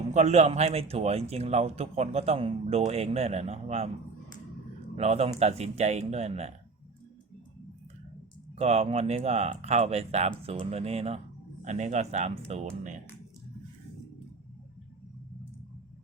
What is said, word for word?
ผมก็เลือกให้ไม่ถั่วจริงๆเราทุกคนก็ต้องดูเองด้วยแหละเนาะว่าเราต้องตัดสินใจเองด้วยแหละก็งวดนี้ก็เข้าไปสามศูนย์ตัวนี้เนาะอันนี้ก็สามศูนย์เนี่ย